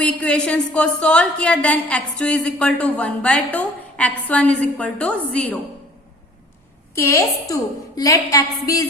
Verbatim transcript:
Equations को solve किया, then x two is equal to one by two, x one is equal to zero. Case to, late x B